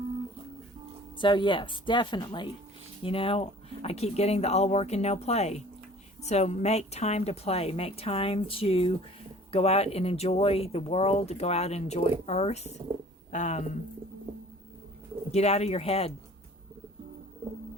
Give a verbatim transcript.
So yes, definitely, you know, I keep getting the all work and no play. So make time to play. Make time to go out and enjoy the world, to go out and enjoy Earth. Um, get out of your head.